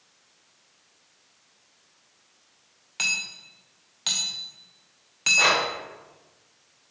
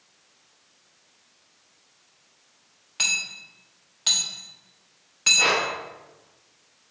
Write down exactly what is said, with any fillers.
(no speech)